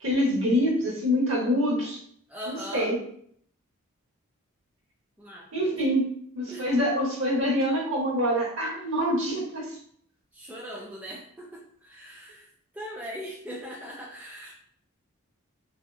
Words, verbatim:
Aqueles gritos, assim, muito agudos. Não Aham. sei. Ué. Enfim, os fãs da, os fãs da Ariana como agora? Ah, malditas! Chorando, né? Também.